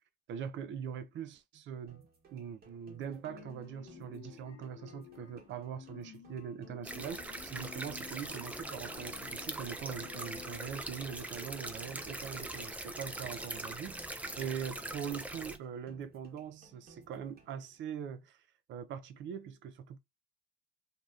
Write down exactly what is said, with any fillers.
C'est-à-dire qu'il y aurait plus euh, d'impact, on va dire, sur les différentes conversations qu'ils peuvent avoir sur l'échiquier international, si justement ces pays commençaient par reconnaître aussi comme étant un, un, un réel pays indépendant, un réel État, c'est pas le cas encore aujourd'hui. Et pour le coup, euh, l'indépendance, c'est quand même assez euh, particulier, puisque surtout